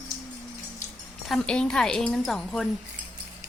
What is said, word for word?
ทำเองถ่ายเองกันสองคน